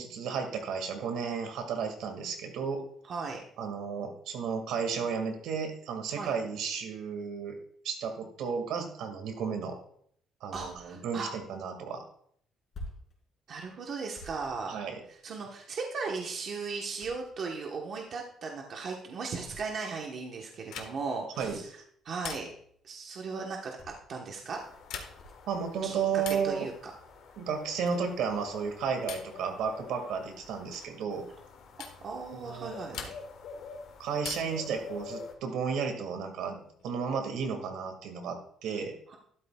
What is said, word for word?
入った会社ごねん働いてたんですけど、はい。あの、その会社を辞めて、あの、世はい。界一周したことが、あの、にこめの、ああ、の、分岐点あ、かなとは。なるほどですか。はい。その世界一周しようという思い立ったなんか背景、もし差し支えない範囲でいいんですけれども、はい。はい。それはなんかあったんですか？まあ、もともきっかけというと、か。学生の時からまあそういう海外とかバックパッカーで行ってたんですけど、ああ、はいはい。会社員自体こうずっとぼんやりとなんかこのままでいいのかなっていうのがあって、